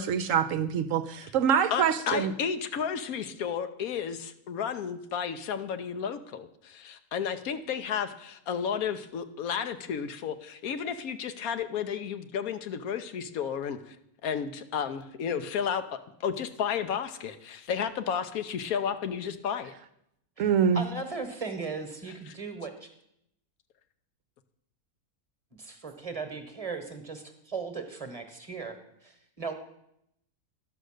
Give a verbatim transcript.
grocery shopping people. But my question... Uh, and each grocery store is run by somebody local. And I think they have a lot of latitude for, even if you just had it whether you go into the grocery store and, and um, you know, fill out, or just buy a basket. They have the baskets, you show up and you just buy it. Mm. Another thing is you could do what for K W Cares and just hold it for next year. No,